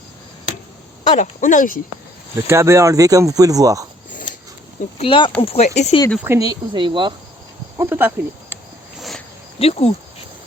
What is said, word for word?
Voilà, on a réussi. Le câble est enlevé comme vous pouvez le voir. Donc là, on pourrait essayer de freiner, vous allez voir, on peut pas freiner. Du coup,